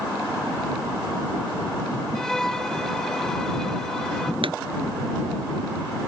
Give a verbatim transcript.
(no speech)